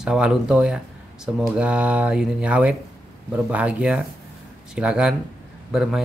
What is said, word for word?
sawah lunto ya. Semoga unitnya awet, berbahagia. Silakan bermain